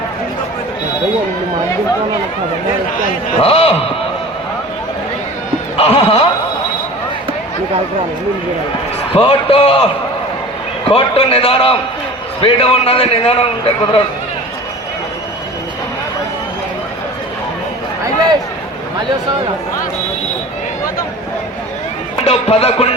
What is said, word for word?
Court court నిదానం speed ఉన్నది, నిదానం ఉంటే కుదరదు. పదకొండు